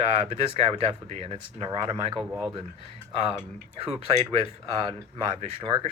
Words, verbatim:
uh, but this guy would definitely be, and it's Narada Michael Walden, um, who played with uh, Mahavishnu Orchestra.